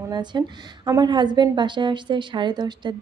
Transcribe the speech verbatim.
কেমন আছেন? আমার হাজব্যান্ড বাসায় আসছে সাড়ে দশটার